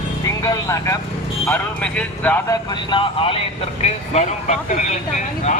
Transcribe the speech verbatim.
திங்கள் நகர் அருள்மிகு ராதாகிருஷ்ணா ஆலயத்திற்கு வரும் பக்தர்களுக்கு